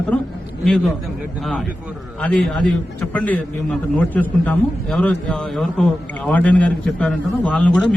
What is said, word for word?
మీకు అది అది చెప్పండి, మేము అంత నోట్ చేసుకుంటాము. ఎవరో ఎవరికో అవార్డెన్ గారికి చెప్పారంటారో వాళ్ళని కూడా